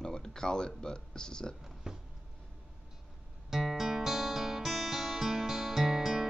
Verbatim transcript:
I don't know what to call it, but this is it.